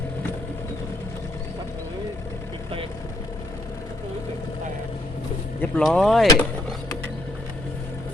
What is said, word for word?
เรียบร้อย